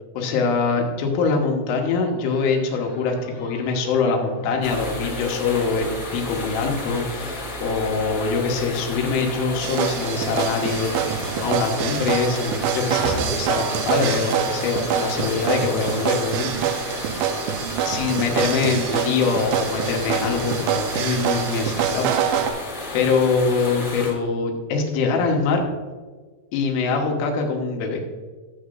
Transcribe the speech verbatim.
O sea, yo por la montaña, yo he hecho locuras tipo irme solo a la montaña, dormir yo solo en un pico muy alto, o yo qué sé, subirme yo solo sin avisar a nadie a unas cumbres, yo qué sé, sin avisar a mi padre o lo que sea, con la seguridad de que voy a volver, obviamente, sin meterme en lío o meterme en algo muy, muy, muy exagerado. Pero, pero es llegar al mar y me hago caca como un bebé.